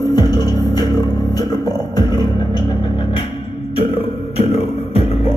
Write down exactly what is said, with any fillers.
Fiddle, fiddle, fiddle ball. Fiddle, fiddle, fiddle ball.